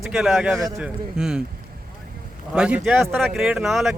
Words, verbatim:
ਕੇ ਲੈ ਗਿਆ ਵਿੱਚ ਹੂੰ ਭਾਈ ਜੀ ਜਿਸ ਤਰ੍ਹਾਂ ਗ੍ਰੇਡ ਨਾ ਲੱਗੇ